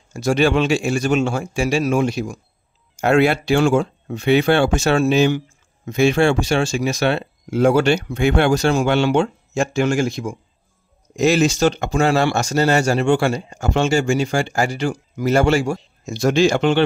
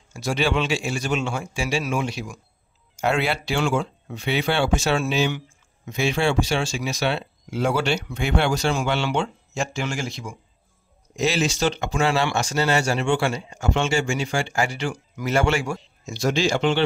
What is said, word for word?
যদি আপোনালোকে এলিজিবল নহয় তেন্তে নো লিখিব আৰু ইয়াত তেওঁলোকৰ ভেৰিফায়াৰ অফিচাৰৰ নেম ভেৰিফায়াৰ অফিচাৰৰ সিগনেচাৰ লগতে ভেৰিফায়াৰ অফিচাৰৰ মোবাইল নম্বৰ ইয়াত তেওঁলোকে লিখিব এই লিষ্টত আপোনাৰ নাম আছে নে নাই জানিবৰ কাৰণে আপোনালোকে বেনিফাইড আইডিটো মিলাব লাগিব যদি আপোনালোকৰ